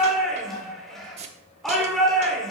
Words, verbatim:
(no speech)